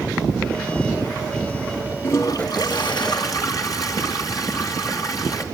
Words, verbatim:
(no speech)